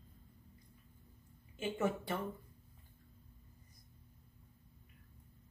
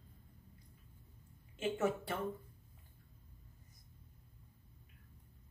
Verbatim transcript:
It was told.